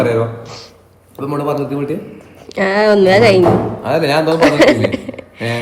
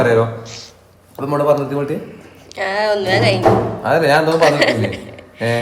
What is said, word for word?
അറിയാലോ അപ്പൊ നമ്മള് പറഞ്ഞിട്ട് പോയിട്ട് അതല്ല ഞാൻ എന്തോ പറഞ്ഞിട്ടില്ലേ